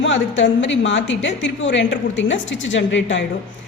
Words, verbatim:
அதுக்கு தகுந்த மாதிரி மாற்றிட்டு திருப்பி ஒரு என்டர் கொடுத்தீங்கன்னா ஸ்டிச் ஜென்ரேட் ஆகிடும்.